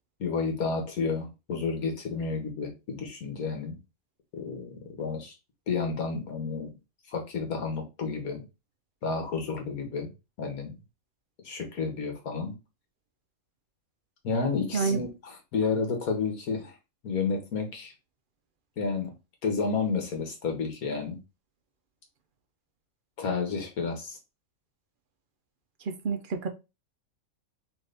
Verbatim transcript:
Yuvayı dağıtıyor, huzur getirmiyor gibi bir düşünce, hani, eee, var. Bir yandan, hani, fakir daha mutlu gibi, daha huzurlu gibi, hani, şükrediyor falan. Yani Yani ikisini bir arada tabii ki yönetmek, yani bir de zaman meselesi tabii ki yani. Tercih biraz. kesinlikle